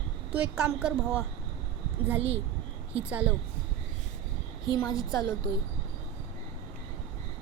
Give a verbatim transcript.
तू एक काम कर भावा, झाली ही चालव, ही माझी चालवतोय.